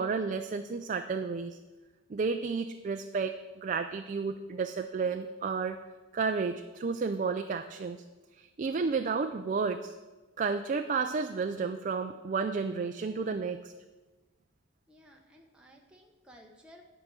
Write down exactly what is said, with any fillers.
moral lessons in subtle ways. They teach respect, gratitude, discipline, or courage through symbolic actions. Even without words, culture passes wisdom from one generation to the next. Yeah, and I think culture